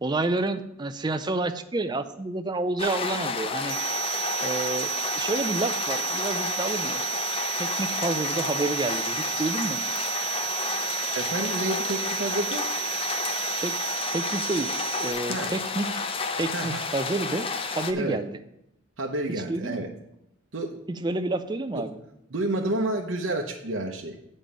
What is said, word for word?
olayların hani siyasi olay çıkıyor ya, aslında zaten olacağı olan oluyor. Hani e, şöyle bir laf var. Biraz iddialı mı? Teknik hazırda haberi geldi. Hiç duydun mu? Efendim neydi teknik hazırda? Tek, teknik değil. E, teknik teknik hazırdı. Haberi evet. geldi. Haberi Hiç geldi. Evet. Du Hiç böyle bir laf duydun mu abi? Duymadım ama güzel açıklıyor her şeyi.